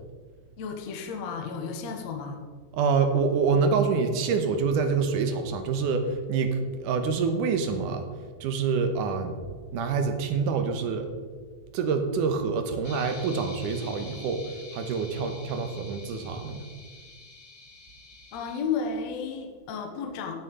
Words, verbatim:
有提示吗？有有线索吗？呃，我我我能告诉你线索就是在这个水草上，就是你呃就是为什么就是啊、呃男孩子听到就是这个这个河从来不长水草以后，他就跳跳到河中自杀了呢？啊、因为呃不长